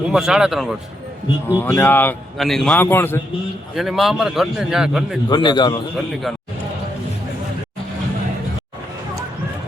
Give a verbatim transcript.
ઉંમર સાડા ત્રણ વર્ષ. અને આ આની માં કોણ છે? એની માં અમારા ઘરની ઘરની ઘરની ગાનો ઘરની ગાનો